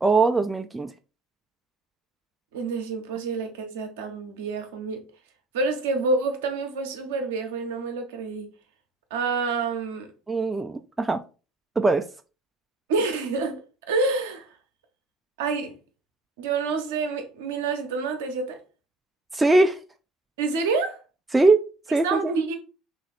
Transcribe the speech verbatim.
o dos mil quince. Es imposible que sea tan viejo. mi- Pero es que Bob también fue súper viejo y no me lo creí. Am, Mm, ajá, tú puedes. Ay, yo no sé, mi- mil novecientos noventa y siete. Sí, ¿En serio? sí, sí, Está sí, muy sí. bien.